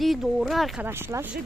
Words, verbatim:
Doğru arkadaşlar.